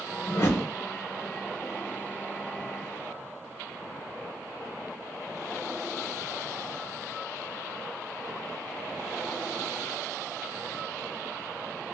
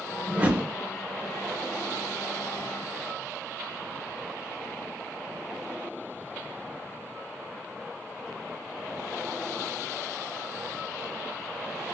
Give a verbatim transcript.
(no speech)